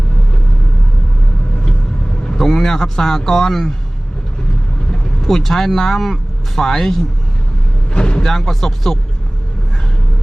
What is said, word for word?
ตรงเนี้ยครับสหกรณ์ผู้ใช้น้ำฝายยางประสบสุข